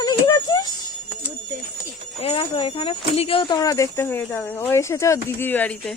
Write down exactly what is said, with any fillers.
কি করছিস? ঘুরতে এসেছি। এ দেখো এখানে ফুলিকেও তোমরা দেখতে হয়ে যাবে, ও এসেছে ওর দিদির বাড়িতে।